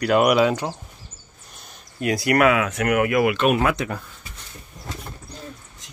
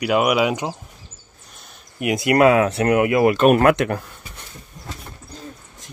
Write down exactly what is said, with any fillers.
aspirador adentro. Y encima se me había volcado un mate acá.